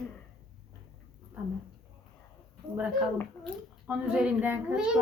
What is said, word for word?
Tamam. Bırakalım. Onun üzerinden kaç